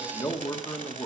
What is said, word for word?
No worker in the world